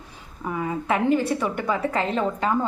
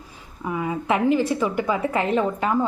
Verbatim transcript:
தண்ணி வச்சு தொட்டு பார்த்து கையில் ஒட்டாமல்